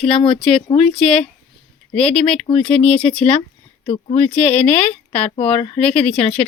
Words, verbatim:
ছিলাম হচ্ছে কুলচে, রেডিমেড কুলচে নিয়ে এসেছিলাম। তো কুলচে এনে তারপর রেখে দিচ্ছে না, সেটা